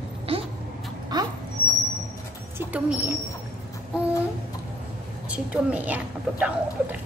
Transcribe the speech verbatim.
Chị tôi mẹ. Chị tôi mẹ. Tôi đau, tôi đau.